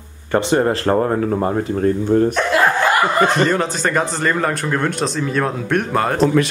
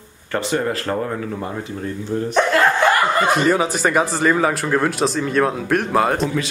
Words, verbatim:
Glaubst du, er wäre schlauer, wenn du normal mit ihm reden würdest? Leon hat sich sein ganzes Leben lang schon gewünscht, dass ihm jemand ein Bild malt. Und mich